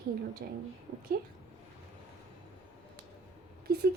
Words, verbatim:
Heal हो जाएंगे। Okay, किसी